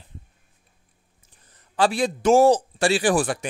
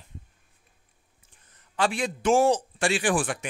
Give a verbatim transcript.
अब ये दो तरीके हो सकते हैं।